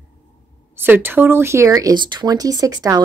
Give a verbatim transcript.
So total here is twenty-six dollars